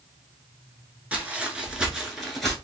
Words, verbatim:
(no speech)